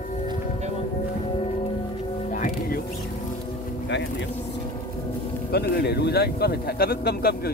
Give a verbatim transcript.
Cái ăn điểm. Có người để đuôi dây, có thể cầm cầm cầm